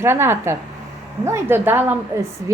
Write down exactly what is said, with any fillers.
граната. Ну і додала